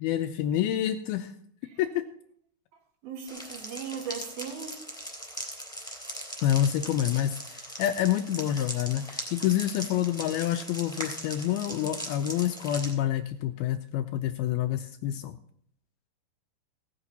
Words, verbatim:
Dinheiro infinito. Uns chifrezinhos assim. Não, não sei como é, mas é, é muito bom jogar, né? Inclusive você falou do balé, eu acho que eu vou ver se tem alguma, alguma escola de balé aqui por perto para poder fazer logo essa inscrição.